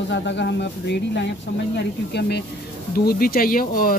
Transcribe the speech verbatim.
ज़्यादा का हम अब रेडी लाएं, अब समझ नहीं आ रही क्योंकि हमें दूध भी चाहिए और